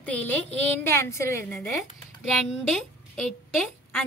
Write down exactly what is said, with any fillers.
എന്റെ ആൻസർ വരുന്നത് രണ്ട് എട്ട്